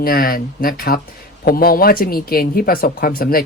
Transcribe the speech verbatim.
งานนะครับผมมองว่าจะมีเกณฑ์ที่ประสบความสำเร็จ